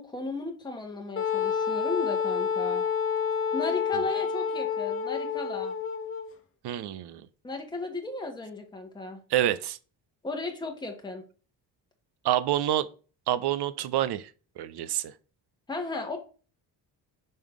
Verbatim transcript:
konumunu tam anlamaya çalışıyorum da kanka. Narikala'ya çok yakın. Narikala. Hmm. Narikala dedin ya az önce kanka. Evet. Oraya çok yakın. Abono Abonotubani bölgesi. Ha ha o